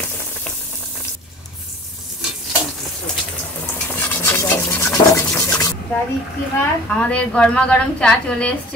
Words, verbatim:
আমাদের গরমা গরম চা চলে এসছে।